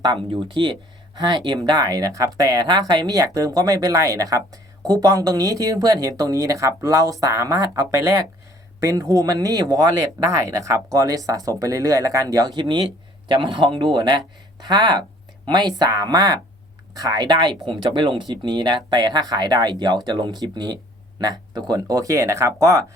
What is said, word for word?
ต่ำอยู่ที่ ห้าเอ็ม ได้นะครับแต่ถ้าใครไม่อยากเติมก็ไม่เป็นไรนะครับคูปองตรงนี้ที่เพื่อนๆเห็นตรงนี้นะครับเราสามารถเอาไปแลกเป็น True Money Wallet ได้นะครับก็เลยสะสมไปเรื่อยๆแล้วกันเดี๋ยวคลิปนี้จะมาลองดูนะถ้าไม่สามารถขายได้ผมจะไม่ลงคลิปนี้นะแต่ถ้าขายได้เดี๋ยวจะลงคลิปนี้นะทุกคนโอเคนะครับก็